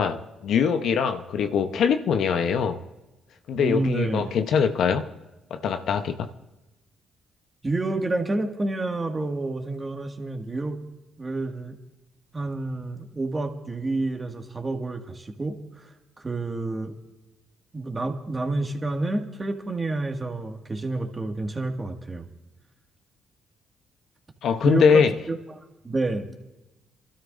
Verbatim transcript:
뉴욕이랑 그리고 캘리포니아예요. 근데 음, 여기가 네. 괜찮을까요? 왔다 갔다 하기가? 뉴욕이랑 캘리포니아로 생각을 하시면 뉴욕을 한 오 박 육 일에서 사 박 오 일 가시고 그 뭐 남, 남은 시간을 캘리포니아에서 계시는 것도 괜찮을 것 같아요. 아, 뉴욕 같은 근데, 경우는 네.